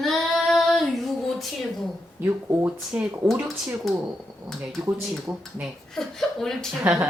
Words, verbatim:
음, 육오칠구. 육오칠구. 오육칠구. 네, 육오칠구. 네. 오육칠구.